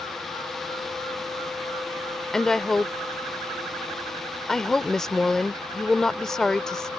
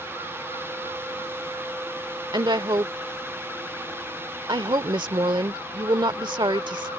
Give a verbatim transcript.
And I hope, I hope, Miss Moreland, you will not be sorry to see